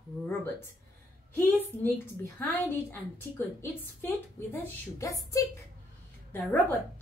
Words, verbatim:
robot. He sneaked behind it and tickled its feet with a sugar stick. The robot